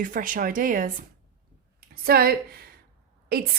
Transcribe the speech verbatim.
fresh ideas. So it's